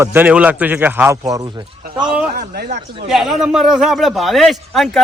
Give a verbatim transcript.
બધાને એવું લાગતું છે કે હા ફોરું છે. તો પહેલો નંબર હશે આપણે ભાવેશ અને